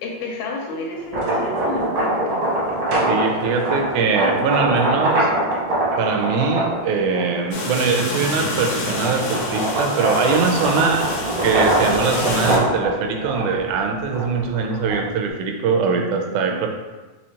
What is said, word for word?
Es pesado subir ese impacto. Sí, fíjate que, bueno, al menos para mí, eh, bueno, yo soy una persona deportista, pero hay una zona que se llama la zona del teleférico, donde antes, hace muchos años, había un teleférico, ahorita está